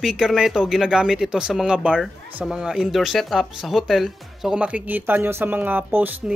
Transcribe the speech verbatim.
speaker na ito, ginagamit ito sa mga bar, sa mga indoor setup, sa hotel. So kung makikita nyo sa mga post ni